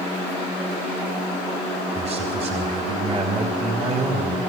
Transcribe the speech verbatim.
Isa ko sabi ko, mahal mo ngayon.